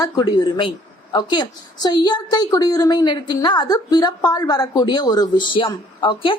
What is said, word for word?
குடியுரிமை. Okay, so இயற்கை குடியுரிமைன்னு எடுத்தீங்கன்னா அது பிறப்பால் வரக்கூடிய ஒரு விஷயம். ஓகே,